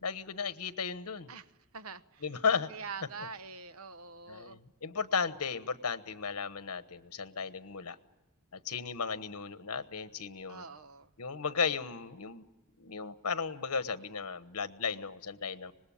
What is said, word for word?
Lagi ko nakikita yun dun, 'di ba? Kaya nga, eh, oo. Ay, importante, importanteng malaman natin kung saan tayo nagmula at sino yung mga ninuno natin, sino yung Oo. yung kumbaga yung yung yung parang kumbaga sabi na nga bloodline 'no, kung saan tayo nang